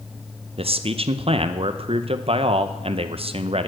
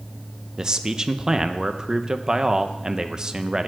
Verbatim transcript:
This speech and plan were approved of by all, and they were soon ready.